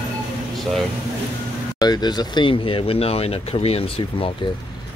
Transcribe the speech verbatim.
So, so there's a theme here. We're now in a Korean supermarket.